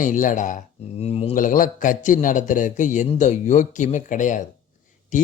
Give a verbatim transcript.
இல்லைடா, உங்களுக்கெல்லாம் கட்சி நடத்துறதுக்கு எந்த யோக்கியமே கிடையாது.